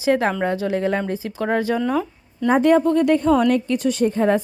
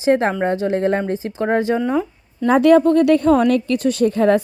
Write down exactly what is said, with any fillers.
আমরা চলে গেলাম রিসিভ করার জন্য। নাদিয়া আপুকে দেখে অনেক কিছু শেখার আছে।